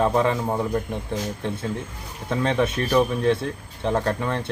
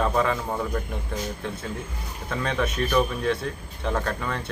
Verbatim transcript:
వ్యాపారాన్ని మొదలుపెట్టిన తెలిసింది. ఇతని మీద షీట్ ఓపెన్ చేసి చాలా కఠినమైన